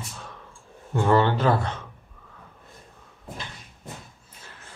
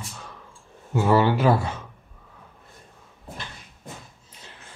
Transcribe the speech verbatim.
Звали драка.